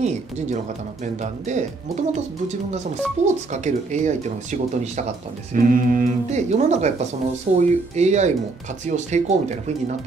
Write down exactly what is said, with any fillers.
に人事の方の面談で、もともと自分がそのスポーツ×エーアイっていうのを仕事にしたかったんですよ。で世の中やっぱそのそういう エーアイ も活用していこうみたいな雰囲気になって